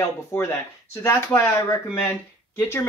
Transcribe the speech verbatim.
before that. So that's why I recommend get your